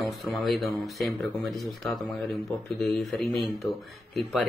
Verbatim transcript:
nostro, ma vedono sempre come risultato magari un po' più di riferimento il parere